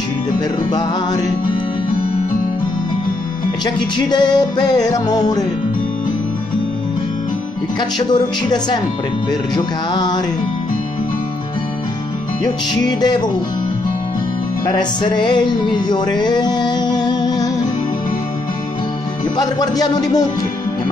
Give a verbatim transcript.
uccide per rubare e c'è chi uccide per amore. Il cacciatore uccide sempre per giocare. Io uccidevo per essere il migliore. Mio padre guardiano di mucche